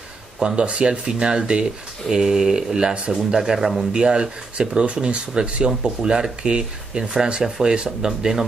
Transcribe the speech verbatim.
Cuando hacia el final de eh, la Segunda Guerra Mundial se produce una insurrección popular que en Francia fue denominada